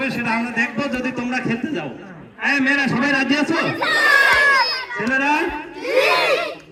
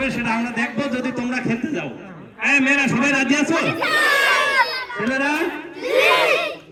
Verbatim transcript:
সেটা আমরা দেখবো যদি তোমরা খেলতে যাও। হ্যাঁ মেয়েরা সবাই রাজি আছো? ছেলেরা